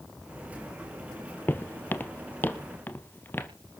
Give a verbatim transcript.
(no speech)